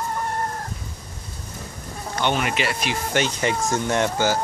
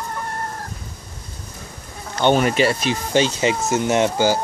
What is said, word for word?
I want to get a few fake eggs in there, but